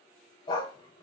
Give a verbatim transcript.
(no speech)